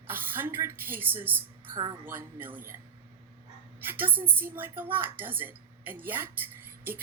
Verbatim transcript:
one hundred cases per one million. That doesn't seem like a lot, does it? And yet,